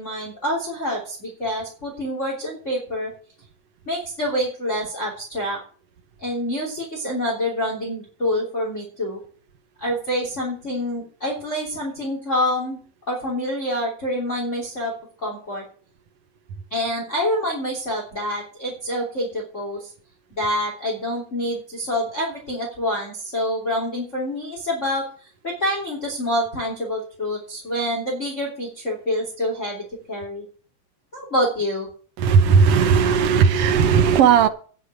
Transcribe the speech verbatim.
mind also helps because putting words on paper makes the weight less abstract. And music is another grounding tool for me too. I play something I play something calm or familiar to remind myself of comfort. And I remind myself that it's okay to pause, that I don't need to solve everything at once. So grounding for me is about returning to small tangible truths when the bigger picture feels too heavy to carry. How about you? Wow.